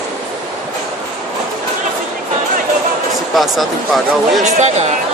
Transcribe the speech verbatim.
Se passar tem que pagar o extra? Tem que pagar.